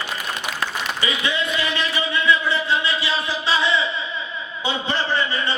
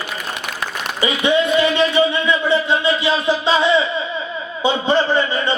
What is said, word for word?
इस देश के लिए जो निर्णय बड़े करने की आवश्यकता है और बड़े बड़े निर्णय